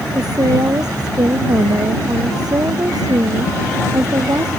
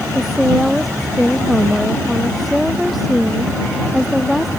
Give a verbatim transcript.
A sail skinned Homer on a silver sea as the vessel